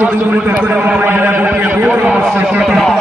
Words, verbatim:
Untuk